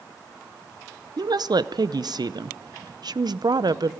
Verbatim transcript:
You must let Peggy see them. She was brought up at